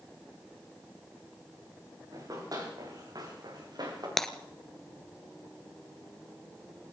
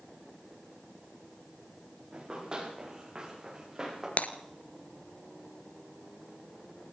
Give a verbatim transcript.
(no speech)